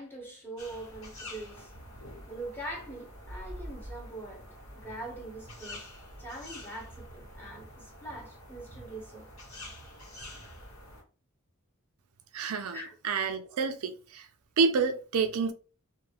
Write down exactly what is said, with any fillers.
To show confidence. Look at me, I can jump over it. Gravity whispers, challenge accepted, and splash instantly so. And selfie. People taking